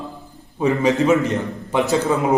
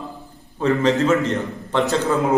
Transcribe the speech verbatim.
ഒരു മെതിവണ്ടിയാണ്. പൽചക്രങ്ങളോട്